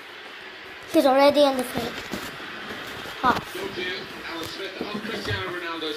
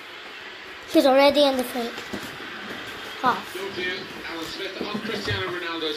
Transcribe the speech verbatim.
He's already in the fake half.